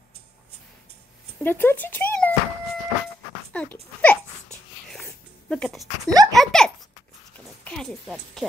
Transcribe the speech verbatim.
Let's watch the trailer. Okay, first, look at this. Look at this. The cat is that